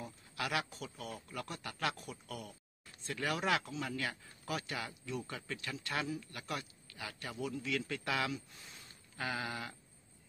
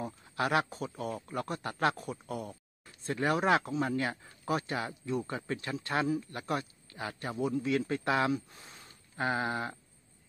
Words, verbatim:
เอารากขดออกเราก็ตัดรากขดออกเสร็จแล้วรากของมันเนี่ยก็จะอยู่กันเป็นชั้นๆแล้วก็อาจจะวนเวียนไปตาม